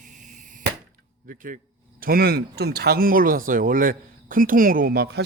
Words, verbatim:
이렇게 저는 좀 작은 걸로 샀어요. 원래 큰 통으로 막